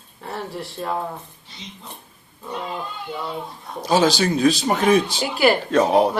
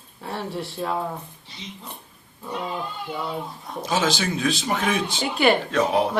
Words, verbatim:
En dus ja... Oh, ja... God. Allee, zing dus, mag eruit. Ik? Ja.